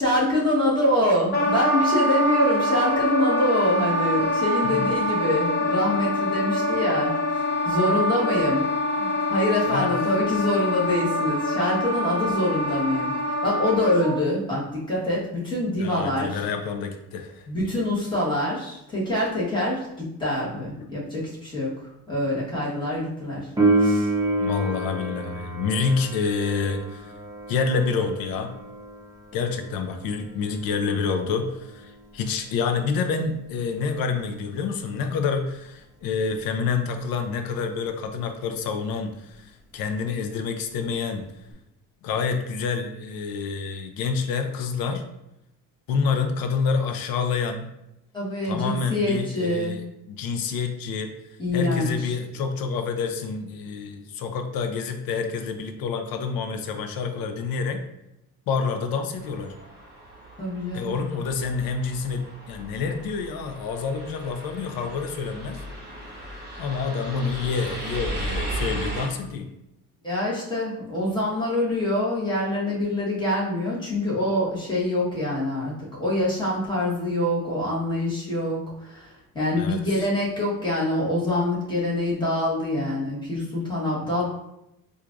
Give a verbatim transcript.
Şarkının adı o. Ben bir şey demiyorum. Şarkının adı o. Hani şeyin dediği gibi. Rahmetli demişti ya. Zorunda mıyım? Hayır efendim, tabii ki zorunda değilsiniz. Şarkının adı Zorunda mıyım? Bak o da öldü. Bak dikkat et. Bütün divalar, da gitti. Bütün ustalar teker teker gitti abi. Yapacak hiçbir şey yok. Öyle kaydılar gittiler. Vallahi billahi. Müzik e, yerle bir oldu ya. Gerçekten bak müzik yerle bir oldu. Hiç yani bir de ben e, ne garibime gidiyor biliyor musun? Ne kadar e, feminen takılan, ne kadar böyle kadın hakları savunan, kendini ezdirmek istemeyen gayet güzel e, gençler, kızlar bunların kadınları aşağılayan, tabii, tamamen cinsiyetçi, bir e, cinsiyetçi, herkese bir çok çok affedersin e, sokakta gezip de herkesle birlikte olan kadın muamelesi yapan şarkıları dinleyerek barlarda dans ediyorlar. E oğlum o da senin hem cinsine yani neler diyor ya, ağız alamayacak laflar diyor, kavga da söylenmez. Ama adam bunu ye ye söylüyor, dans ediyor. Ya işte ozanlar ölüyor, yerlerine birileri gelmiyor. Çünkü o şey yok yani artık. O yaşam tarzı yok, o anlayış yok. Yani evet, bir gelenek yok yani. O ozanlık geleneği dağıldı yani. Pir Sultan Abdal